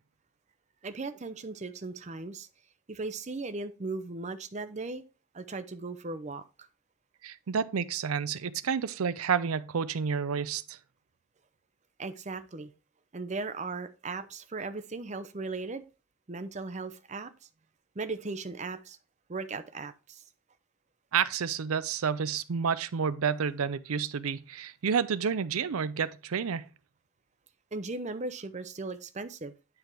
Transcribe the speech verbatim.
I pay attention to it sometimes. If I see I didn't move much that day, I'll try to go for a walk. That makes sense. It's kind of like having a coach in your wrist. Exactly. And there are apps for everything health related, mental health apps, meditation apps, workout apps. Access to that stuff is much more better than it used to be. You had to join a gym or get a trainer. And gym membership are still expensive.